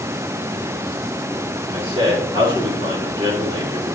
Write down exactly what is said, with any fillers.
I said, how should we find the general nature